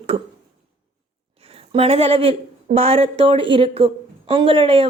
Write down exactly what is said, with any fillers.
மனதளவில் பாரத்தோடு இருக்கும் உங்களுடைய